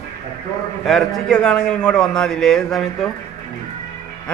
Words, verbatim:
ഇറച്ചിക്കൊക്കെ ആണെങ്കിൽ ഇങ്ങോട്ട് വന്നാൽ മതില്ലേ ഏത് സമയത്തും?